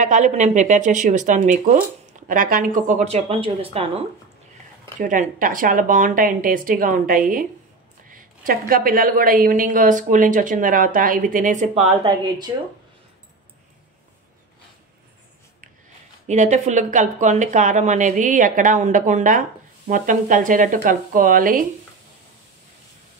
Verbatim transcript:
రకాలు ఇప్పుడు నేను ప్రిపేర్ చేసి చూపిస్తాను మీకు. రకానికి ఒక్కొక్కటి చెప్పని చూపిస్తాను. చూడండి, చాలా బాగుంటాయి, టేస్టీగా ఉంటాయి. చక్కగా పిల్లలు కూడా ఈవినింగ్ స్కూల్ నుంచి వచ్చిన తర్వాత ఇవి తినేసి పాలు తాగేయచ్చు. ఇదైతే ఫుల్గా కలుపుకోండి. కారం అనేది ఎక్కడా ఉండకుండా మొత్తం కలిసేటట్టు కలుపుకోవాలి.